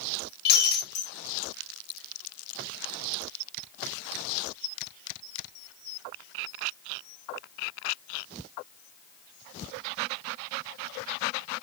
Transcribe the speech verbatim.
(no speech)